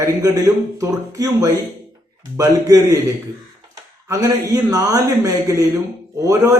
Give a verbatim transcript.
കരിങ്കടലും തുർക്കിയും വഴി ബൾഗേറിയയിലേക്ക്. അങ്ങനെ ഈ നാല് മേഖലയിലും ഓരോ